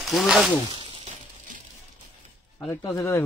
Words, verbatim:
কোনটা কো আরেকটা সেটা দেখো